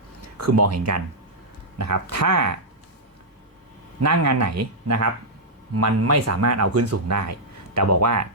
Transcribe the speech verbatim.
คือมองเห็นกันนะครับถ้าหน้างานไหนนะครับมันไม่สามารถเอาขึ้นสูงได้แต่บอกว่า